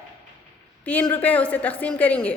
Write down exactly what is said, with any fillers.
तीन रुपये है उसे तकसीम करेंगे